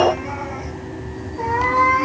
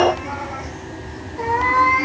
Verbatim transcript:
(no speech)